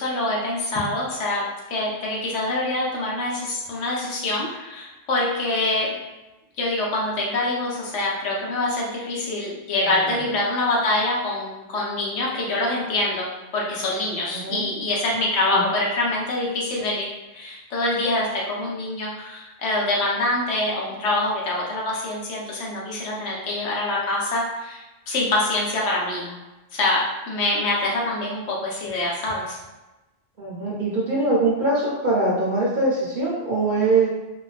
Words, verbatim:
Eso lo he pensado, o sea, que que quizás debería de tomar una decis una decisión, porque yo digo, cuando tenga hijos, o sea, creo que me va a ser difícil llegar de Ujú. librar una batalla con con niños que yo los entiendo, porque son niños, Ujú. y y ese es mi trabajo, pero es realmente difícil venir todo el día a estar con un niño, eh, demandante, o un trabajo que te agota la paciencia, entonces no quisiera tener que llegar a la casa sin paciencia para mi hijo. O sea, me me aterra también un poco esa idea, ¿sabes? Ujú. ¿Y tú tienes algún plazo para tomar esta decisión o es